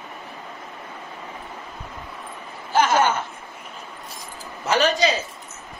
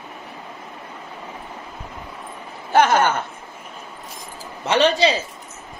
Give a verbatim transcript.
ভালো হয়েছে।